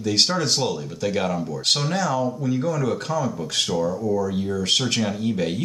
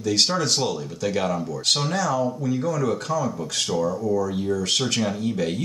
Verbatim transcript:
They started slowly, but they got on board. So now, when you go into a comic book store or you're searching on eBay,